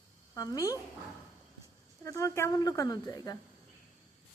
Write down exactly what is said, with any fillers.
Mummy, এটা তোমার কেমন লুকানোর জায়গা?